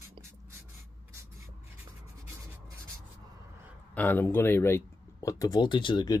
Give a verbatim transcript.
And I'm going to write what the voltage of the good